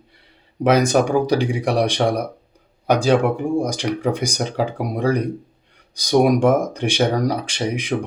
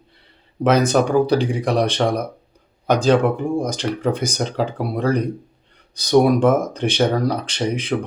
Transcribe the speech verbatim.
బైన్సా ప్రభుత్వ డిగ్రీ కళాశాల అధ్యాపకులు, అసిస్టెంట్ ప్రొఫెసర్ కటకం మురళి, సోన్బా, త్రిశరణ్, అక్షయ్, శుభ